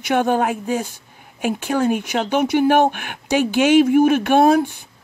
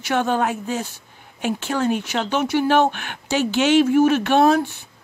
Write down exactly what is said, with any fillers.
each other like this and killing each other? Don't you know they gave you the guns?